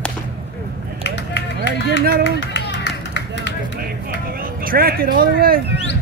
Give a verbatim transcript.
All right, you get another one? Track it all the way.